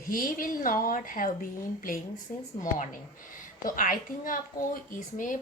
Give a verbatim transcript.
He will not have been playing since morning. तो I think आपको इसमें